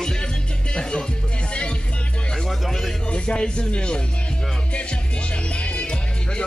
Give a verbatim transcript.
Ay, guarda, me digo. ¿Qué caíste el mío?